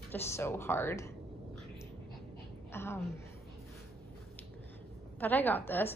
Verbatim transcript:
just so hard. Um, but I got this.